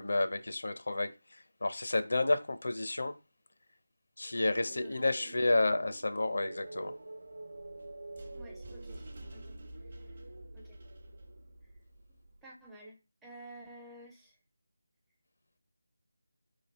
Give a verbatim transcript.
Bah, ma question est trop vague. Alors, c'est sa dernière composition qui est restée inachevée à, à sa mort, ouais, exactement. Ouais, c'est- ok, ok, ok. Pas mal. Euh,